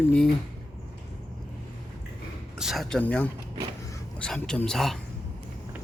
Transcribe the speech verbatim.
이 사 점 영, 삼 점 사